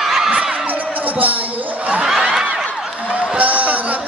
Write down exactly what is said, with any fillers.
Gusto mo lang nakabayo?